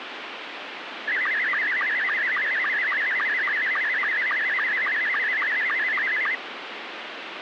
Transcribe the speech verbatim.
(no speech)